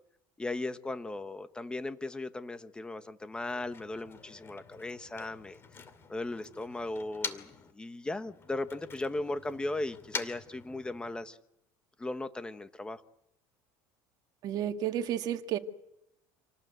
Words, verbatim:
Y ahí es cuando también empiezo yo también a sentirme bastante mal, me duele muchísimo la cabeza, me me duele el estómago y y ya, de repente, pues, ya mi humor cambió y quizá ya estoy muy de malas, lo notan en el trabajo. Oye, qué difícil que